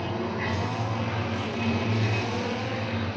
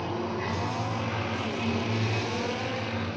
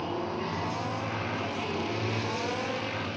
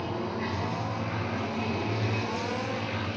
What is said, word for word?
(no speech)